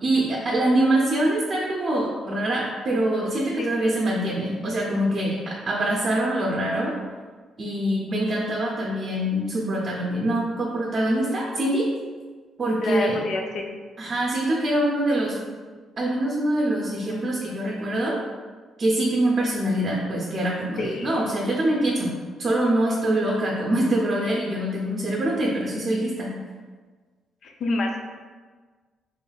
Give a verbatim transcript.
Y a la animación está como rara, pero siento que todavía se mantiene. O sea, como que a- abrazaron lo raro y me encantaba también su protagonista, no, coprotagonista, Cindy, La porque, judía, sí. ajá, siento que era uno de los, al menos uno de los ejemplos que yo recuerdo que sí tenía personalidad, pues que era como de, Sí. no, o sea, yo también pienso, solo no estoy loca como este brother y yo no tengo un cerebrote, pero sí soy lista. Y más.